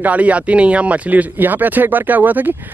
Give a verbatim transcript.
गाड़ी आती नहीं है मछली यहाँ पे। अच्छा एक बार क्या हुआ था कि